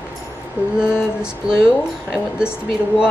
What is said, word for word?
Love this blue. I want this to be the water.